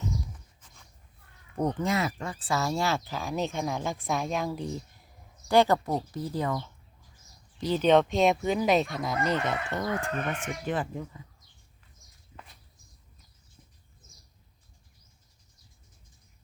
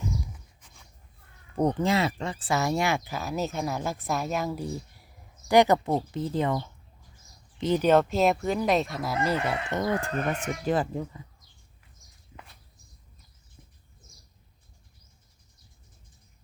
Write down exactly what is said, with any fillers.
ปลูกยากรักษายากค่ะนี่ขนาดรักษาย่างดีแต่ก็ปลูกปีเดียวปีเดียวแพร่พื้นใดขนาดนี้ก็เออถือว่าสุดยอดอยู่ค่ะ